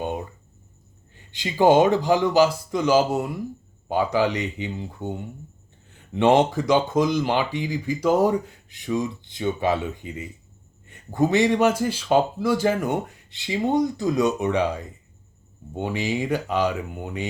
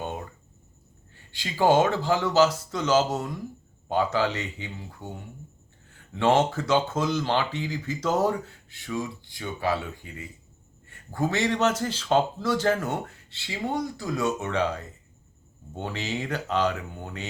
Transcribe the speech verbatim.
শিকড় ভালোবাসত লবণ, পাতালে হিমঘুম, নখ দখল মাটির ভিতর সূর্য কালো হিরে। ঘুমের মাঝে স্বপ্ন যেন শিমুল তুলো ওড়ায়, বনের আর মনে